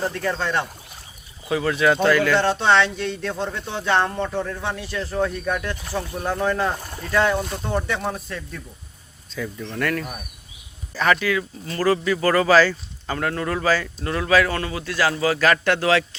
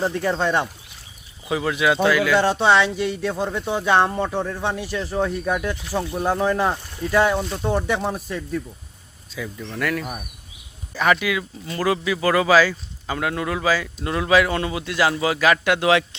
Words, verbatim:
অধিকার পাইরাম কইবর যে তাইলে তারা তো আইন যে ইদে পড়বে তো জাম মোটরের পানি শেষ ও হিগাটে সংকুলা নয় না এটা অন্তত অর্ধেক মানুষ সেভ দিব সেভ দিব নাই নি হাটির মুরব্বী বড় ভাই আমরা নুরুল ভাই নুরুল ভাইয়ের অনুভূতি জানবো গাড়টা দোয়া